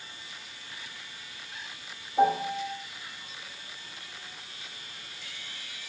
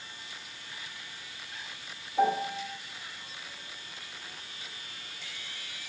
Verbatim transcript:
(no speech)